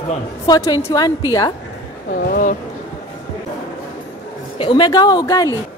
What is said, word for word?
four twenty-one pia. Oh. Okay, umegawa ugali?